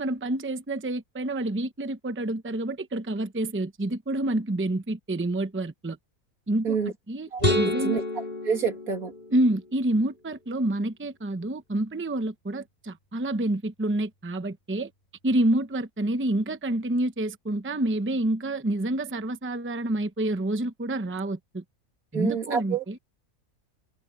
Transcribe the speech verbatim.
మనం పని చేసినా చేయకపోయినా వాళ్ళు వీక్లీ రిపోర్ట్ అడుగుతారు కాబట్టి ఇక్కడ కవర్ చేసేయొచ్చు. ఇది కూడా మనకి బెనిఫిట్టే రిమోట్ వర్క్‌లో. హ్మ్. ఇంకొకటి నిజంగా నిజమే కరెక్ట్‌గా చెప్పావు. హ్మ్. ఈ రిమోట్ వర్క్‌లో మనకే కాదు కంపెనీ వాళ్ళకి కూడా చాలా బెనిఫిట్లున్నాయి కాబట్టే, ఈ రిమోట్ వర్క్ అనేది ఇంకా కంటిన్యూ చేసుకుంటా మేబీ ఇంకా నిజంగా సర్వసాధారణం అయిపోయే రోజులు కూడా రావచ్చు. హ్మ్. ఎందుకు అదే అంటే